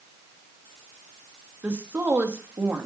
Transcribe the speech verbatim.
The soul is form.